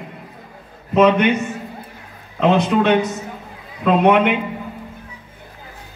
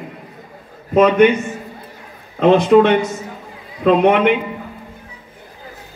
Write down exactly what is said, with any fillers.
For this, our students from morning